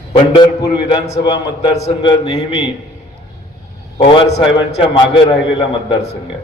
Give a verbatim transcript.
पंढरपूर विधानसभा मतदारसंघ नेहमी पवार साहेबांच्या मागे राहिलेला मतदारसंघ आहे.